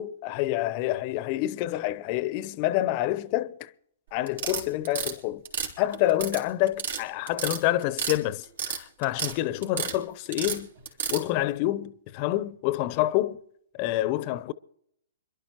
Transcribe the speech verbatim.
هي هي هي هيقيس كذا حاجة، هيقيس مدى معرفتك عن الكورس اللي أنت عايز تدخله، حتى لو أنت عندك حتى لو أنت عارف أساسيات بس. فعشان كده شوف هتختار كورس إيه، وادخل على اليوتيوب افهمه وافهم شرحه، آه وافهم كل